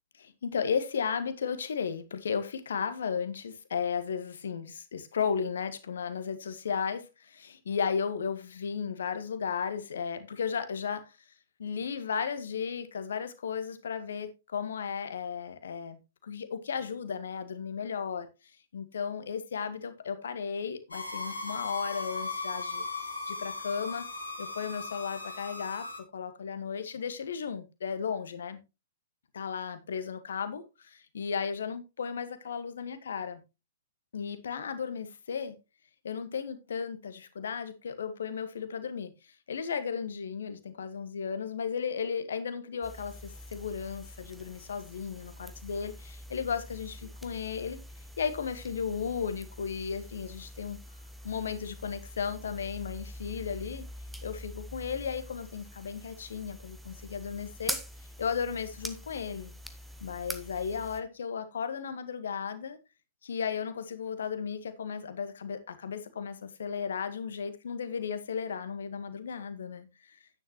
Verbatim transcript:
Então, esse hábito eu tirei, porque eu ficava antes, eh, às vezes, assim, s scrolling, né, tipo, na nas redes sociais, e aí eu eu vi em vários lugares, eh, porque eu já já li várias dicas, várias coisas para ver como é é é o que o que ajuda, né, a dormir melhor. Então esse hábito eu eu parei, assim, uma hora antes já de de ir pra cama, eu ponho o meu celular para carregar, porque eu coloco ele à noite e deixo ele junto eh, longe, né. Tá lá preso no cabo, e aí eu já não ponho mais aquela luz na minha cara. E pra adormecer, eu não tenho tanta dificuldade, porque eu ponho meu filho pra dormir. Ele já é grandinho, ele tem quase onze anos, mas ele ele ainda não criou aquela se segurança de dormir sozinho no quarto dele, ele gosta que a gente fique com ele. E aí como é filho único e, assim, a gente tem um um momento de conexão também, mãe e filha ali, eu fico com ele, e aí como eu tenho que ficar bem quietinha pra ele conseguir adormecer, eu adormeço junto com ele. Mas aí a hora que eu acordo na madrugada, que aí eu não consigo voltar a dormir, que a começa a beza cabe a cabeça começa a acelerar de um jeito que não deveria acelerar no meio da madrugada, né.